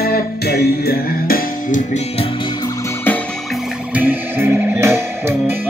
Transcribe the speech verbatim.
Saya ku minta di setiap